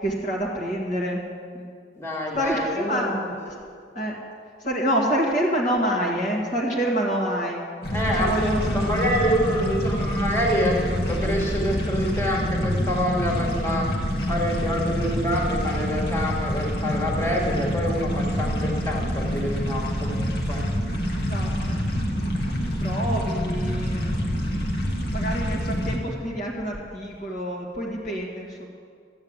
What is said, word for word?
che strada prendere. Dai, stare dai, ferma, eh, stare, no, stare ferma no mai, eh, stare ferma no mai. Eh, magari, magari potrebbe dentro di te anche questa voglia per fare gli altri risultati, ma in realtà per fare la presa, e poi uno con tanto in tempo a dire di no, comunque. Provi, magari nel frattempo scrivi anche un articolo, poi dipende, insomma.